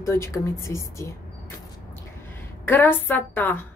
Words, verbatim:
точками цвести. Красота!